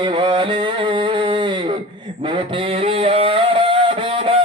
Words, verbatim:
वाले मैं तेरी